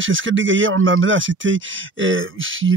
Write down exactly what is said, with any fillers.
iska dhigaya cumaamadaha sitay ee